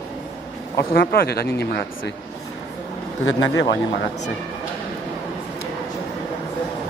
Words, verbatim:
Вот куда направить, они не молодцы. Тут налево они молодцы.